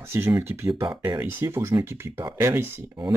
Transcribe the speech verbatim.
Si j'ai multiplié par R ici, il faut que je multiplie par R ici. On